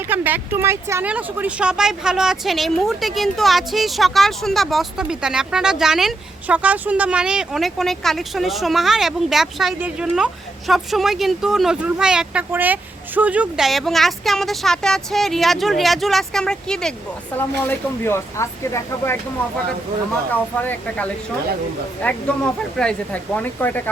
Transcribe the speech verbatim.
Welcome back to my channel. আশা করি সবাই ভালো আছেন। এই মুহূর্তে কিন্তু আছি সকাল সন্ধ্যা বস্ত্র বিতানে। আপনারা জানেন সকাল সন্ধ্যা মানে অনেক অনেক কালেকশনের সমাহার এবং ব্যবসায়ীদের জন্য সব সময় কিন্তু নজরুল ভাই একটা করে সুযোগ দেয় এবং আজকে আমাদের সাথে আছে রিয়াজুল। রিয়াজুল, আজকে আমরা কি দেখব? আসসালামু আলাইকুম ভিউয়ার্স, আজকে দেখাবো একদম অফার ধামাকা অফারে একটা কালেকশন, একদম অফার প্রাইসে থাকবে। অনেক কয়টা